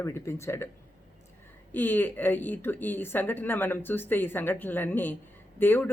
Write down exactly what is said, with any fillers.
విడిపించాడు. ఈ ఈ సంఘటన మనం చూస్తే ఈ సంఘటనలన్నీ దేవుడు